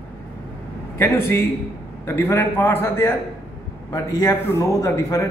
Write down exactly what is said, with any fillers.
Can you see the different parts are there? But you have to know the different